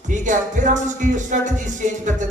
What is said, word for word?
ठीक है, फिर हम इसकी स्ट्रेटजी चेंज करते